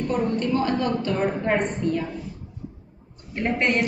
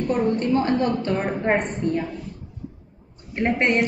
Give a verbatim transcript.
Por último, el doctor García. El expediente